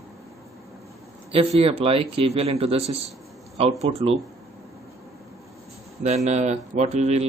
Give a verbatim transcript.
If we apply K V L into this output loop, then uh, what we will